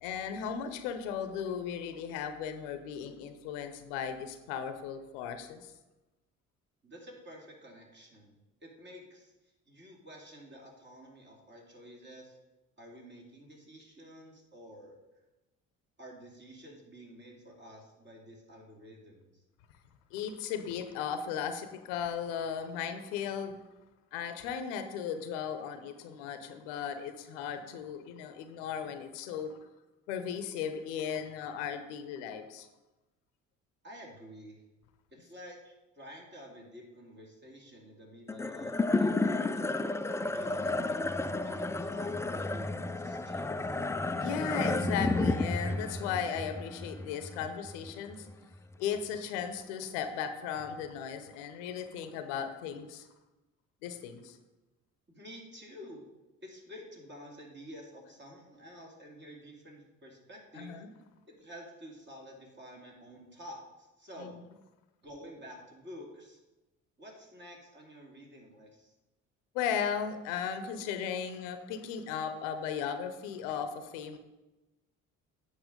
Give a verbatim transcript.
And how much control do we really have when we're being influenced by these powerful forces? That's a perfect connection. It makes you question the autonomy of our choices. Are we making decisions or are decisions being made for us by these algorithms? It's a bit of philosophical uh, minefield. I try not to dwell on it too much, but it's hard to, you know, ignore when it's so pervasive in uh, our daily lives. I agree. It's like trying to have a deep conversation in the middle of a chaotic digital world. Sometimes the audio is cheap. Yeah, exactly. And that's why I appreciate these conversations. It's a chance to step back from the noise and really think about things, these things. Me too. It's great to bounce ideas off someone else and hear different perspectives. Uh-huh. It helps to solidify my own thoughts. So, Mhm. going back to books, what's next on your reading list? Well, I'm considering uh, picking up a biography of a fam-